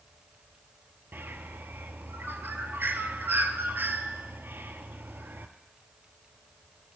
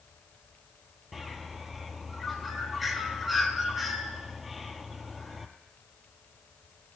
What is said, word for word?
(no speech)